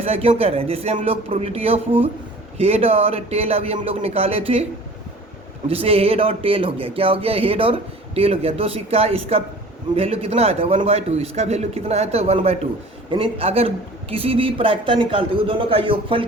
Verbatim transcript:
ऐसा क्यों कर रहे हैं? जैसे हम लोग प्रोबेबिलिटी ऑफ हेड और टेल अभी हम लोग निकाले थे, जैसे हेड और टेल हो गया, क्या हो गया? हेड और टेल हो गया। दो सिक्का, इसका वैल्यू कितना आया था? वन बाई टू, इसका वैल्यू कितना आया था? One by two. यानी अगर किसी भी प्रायिकता निकालते हो दोनों का योगफल